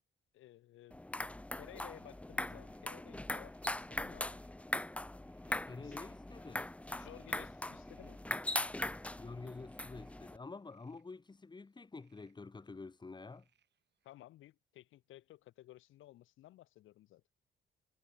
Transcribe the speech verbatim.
Ama ama bu ikisi büyük teknik direktör kategorisinde ya. Tamam, büyük teknik direktör kategorisinde olmasından bahsediyorum zaten.